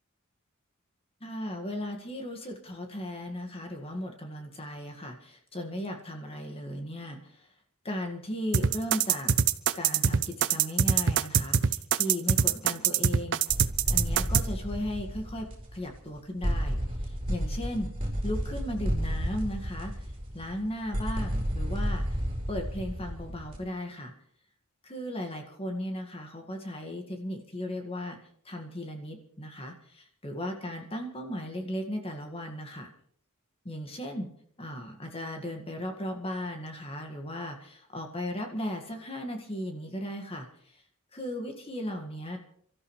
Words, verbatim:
ค่ะเวลาที่รู้สึกท้อแท้นะคะหรือว่าหมดกำลังใจอะค่ะจนไม่อยากทำอะไรเลยเนี่ยการที่เริ่มจากการทำกิจกรรมง่ายๆนะคะที่ไม่กดดันตัวเองอันเนี้ยก็จะช่วยให้ค่อยๆขยับตัวขึ้นได้อย่างเช่นลุกขึ้นมาดื่มน้ำนะคะล้างหน้าบ้างหรือว่าเปิดเพลงฟังเบาๆก็ได้ค่ะคือหลายๆคนเนี่ยนะคะเขาก็ใช้เทคนิคที่เรียกว่าทำทีละนิดนะคะ หรือว่าการตั้งเป้าหมายเล็กๆในแต่ละวันนะคะอย่างเช่นอาอาจจะเดินไปรอบๆบบ้านนะคะหรือว่าออกไปรับแดดสักห้านาทีอย่างนี้ก็ได้ค่ะคือวิธีเหล่านี้